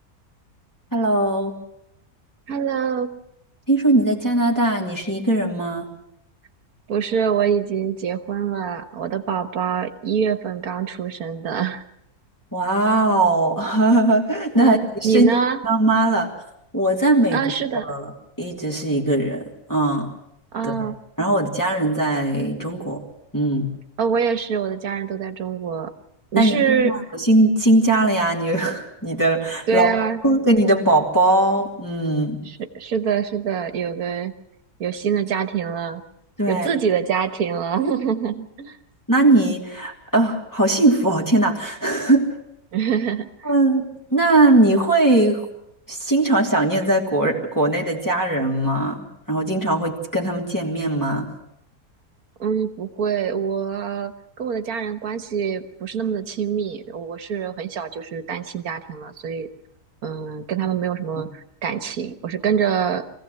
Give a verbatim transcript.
Hello，Hello，听说你在加拿大，你是一个人吗？不是，我已经结婚了，我的宝宝一月份刚出生的。哇哦，那嗯，你你升级呢？当妈了。我在美啊，国是的，呃一直是一个人，嗯，对。啊，然后我的家人在中国，嗯。呃，我也是，我的家人都在中国。你但你现在是，有新新家了呀，你你的老对啊，公跟你的宝宝，嗯，是是的，是的，有个有新的家庭了，有自对。己的家庭了。那你呃，好幸福哦，天哪！嗯，那你会经常想念在国国内的家人吗？然后经常会跟他们见面吗？嗯，不会，我跟我的家人关系不是那么的亲密，我是很小就是单亲家庭了，所以嗯，跟他们没有什么感情。我是跟着